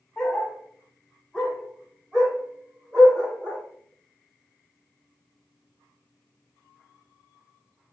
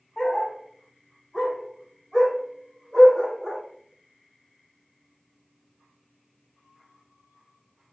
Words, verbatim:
(no speech)